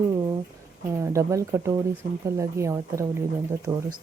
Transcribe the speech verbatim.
Double katori ಸಿಂಪಲ್ಲಾಗಿ ಯಾವ ಥರ ಹೊಲಿಯೋದು ಅಂತ ತೋರಿಸ್ತೀನಿ.